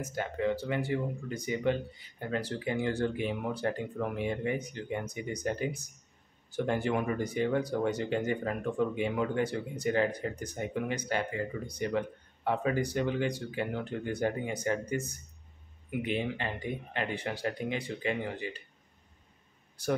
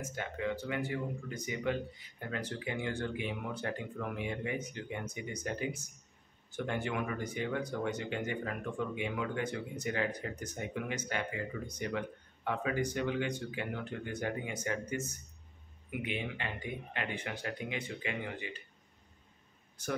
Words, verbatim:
Tap here. So once you want to disable, and once you can use your game mode setting from here, guys, you can see the settings. So once you want to disable, so as you can see front of your game mode, guys, you can see right side this icon, guys, tap here to disable. After disable, guys, you cannot use this setting. I set this game anti addition setting, guys, you can use it. So